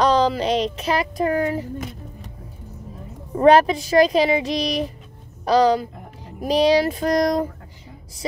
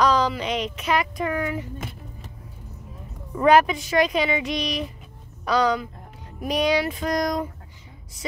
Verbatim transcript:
um, a Cacturn, Rapid Strike Energy, um, Mienfoo,